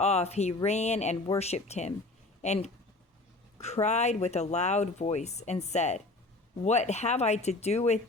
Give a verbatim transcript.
off, he ran and worshipped him, and cried with a loud voice, and said, "What have I to do with